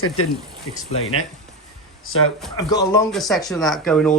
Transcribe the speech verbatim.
I didn't explain it. So I've got a longer section of that going all